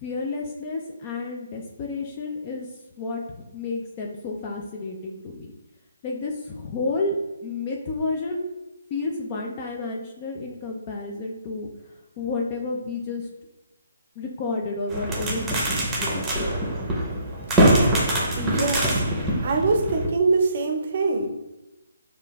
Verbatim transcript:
fearlessness and desperation is what makes them so fascinating to me. Like this whole myth version feels one dimensional in comparison to whatever we just recorded or whatever we just shared. Yeah, I was thinking the same thing.